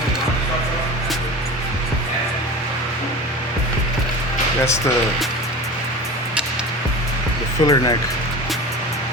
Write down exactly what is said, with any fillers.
That's the the filler neck.